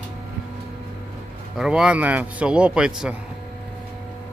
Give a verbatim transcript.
рваное, все лопается.